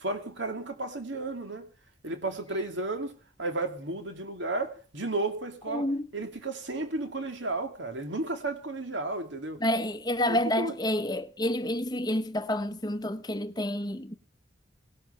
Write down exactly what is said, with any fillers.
Fora que o cara nunca passa de ano, né? Ele passa três anos, aí vai, muda de lugar, de novo pra escola. Uhum. Ele fica sempre no colegial, cara. Ele nunca sai do colegial, entendeu? Mas, e, e, na verdade, é, é, ele, ele, fi- ele fica falando do filme todo que ele tem